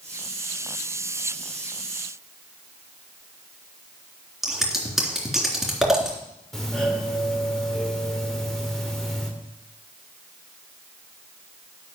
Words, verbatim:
(no speech)